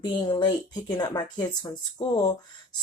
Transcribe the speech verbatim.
being late picking up my kids from school.